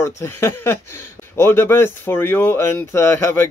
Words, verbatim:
All the best for you and uh, have a